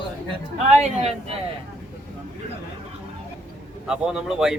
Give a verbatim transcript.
അപ്പോൾ നമ്മൾ